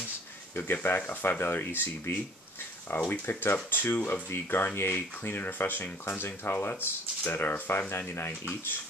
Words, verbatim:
you'll get back a five dollar E C B. Uh, we picked up two of the Garnier Clean and Refreshing Cleansing Towelettes that are five ninety-nine each.